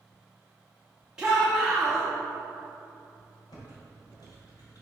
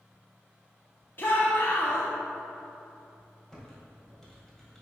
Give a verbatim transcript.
(no speech)